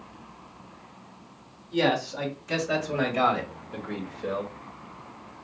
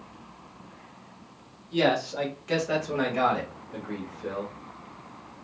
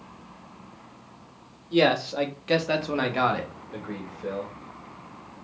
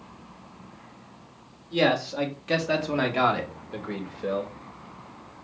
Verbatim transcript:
Yes, I guess that's when I got it, agreed Phil.